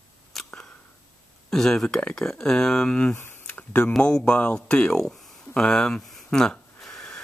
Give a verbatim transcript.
Eens even kijken. Um, de Mobile Tail. Um, nou,